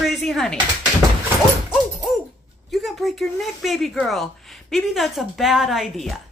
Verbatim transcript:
Crazy honey. Oh, oh, oh, you're gonna break your neck, baby girl. Maybe that's a bad idea.